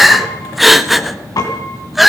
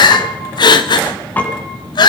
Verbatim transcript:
(no speech)